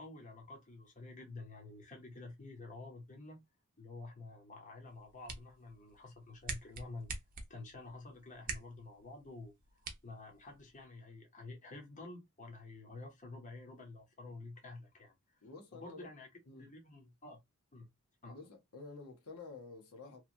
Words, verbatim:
بيقوي العلاقات الأسرية جدًا، يعني بيخلّي كده في روابط بيننا، اللي هو إحنا مع عيلة مع بعض مهمًا حصلت مشاكل، مهمًا تنشنة حصلت، لأ إحنا برضه مع بعض، وما ما حدّش يعني هي هي هيفضل ولا هي هيوفّر ربع إيه، ربع اللي وفّره ليك أهلك يعني، بُص أنا وبرضه م يعني أكيد إمم. ليهم آه، إمم، آه. بُص أنا أنا مقتنع الصراحة